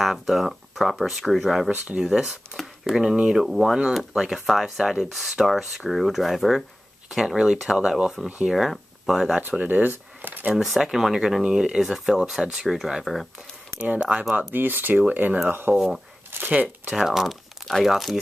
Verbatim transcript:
have the proper screwdrivers to do this. You're going to need one, like a five-sided star screwdriver. You can't really tell that well from here, but that's what it is. And the second one you're going to need is a Phillips head screwdriver. And I bought these two in a whole kit. To, um, I got these